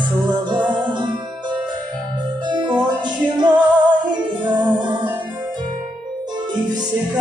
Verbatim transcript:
Слова кончена игра, и все